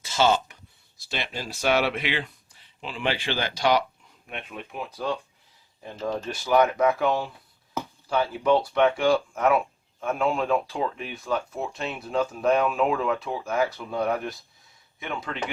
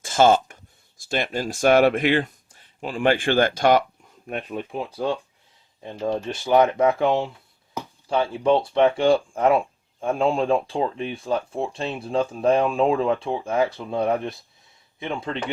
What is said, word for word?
top stamped in the side of it here. You want to make sure that top naturally points up, and uh, just slide it back on. Tighten your bolts back up. I don't. I normally don't torque these like fourteens or nothing down, nor do I torque the axle nut. I just hit them pretty good.